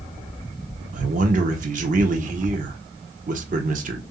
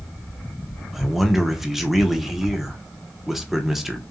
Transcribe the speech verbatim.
"I wonder if he's really here," whispered Mister